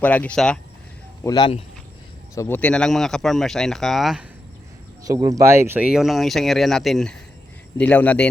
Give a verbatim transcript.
palagi sa ulan. So buti na lang mga ka-farmers ay naka survive. So iyon ang isang area natin, dilaw na din.